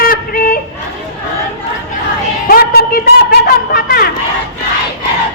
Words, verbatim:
প্রথম কিতাব বেতন ভাতা